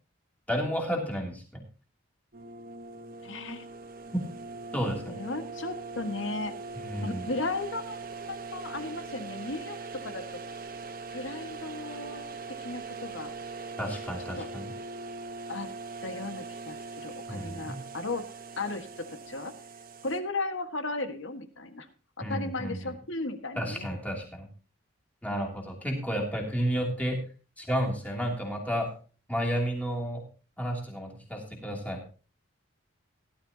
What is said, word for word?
誰も分かってないんですよね。そうですね。それはちょっとね、うん、ブライドの問題もありますよね。ニューヨークとかだとブライド的なことが確かに確かにあったような気がする。お金があろう、うん、ある人たちはこれぐらいは払えるよみたいな、当たり前でしょ、うんうん、みたいな、ね、確かに確かに。なるほど。結構やっぱり国によって違うんですね。なんかまたマイアミの話とかまた聞かせてください。